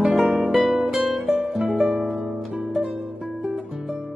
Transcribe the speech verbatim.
(no speech)